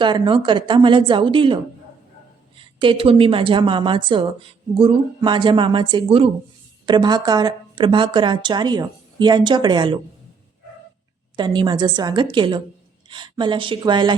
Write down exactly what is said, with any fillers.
उपकार न करता मला जाऊ दिलं. तेथून मी माझ्या मामाचं गुरु माझ्या मामाचे गुरु प्रभाकर प्रभाकराचार्य यांच्याकडे आलो. त्यांनी माझं स्वागत केलं. मला शिकवायला